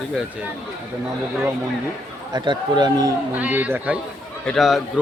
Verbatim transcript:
ঠিক আছে, এটা নবগ্রহ মন্দির। এক এক করে আমি মন্দির দেখাই। এটা